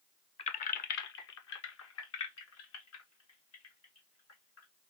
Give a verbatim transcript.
(no speech)